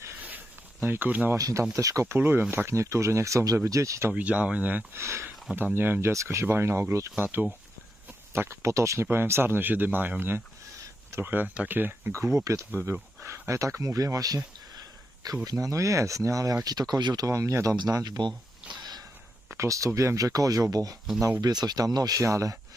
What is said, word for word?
No i kurna, właśnie tam też kopulują, tak niektórzy nie chcą, żeby dzieci to widziały, nie? No tam, nie wiem, dziecko się bawi na ogródku, a tu tak potocznie powiem, sarny się dymają, nie? Trochę takie głupie to by było. Ale tak mówię właśnie, kurna, no jest, nie? Ale jaki to kozioł, to wam nie dam znać, bo po prostu wiem, że kozioł, bo na łbie coś tam nosi, ale